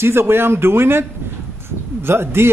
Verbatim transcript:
See the way I'm doing it? The D